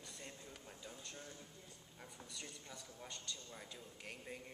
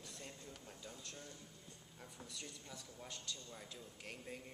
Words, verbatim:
Sam here with my dumb shirt. I'm from the streets of Pasco, Washington, where I deal with gangbangers.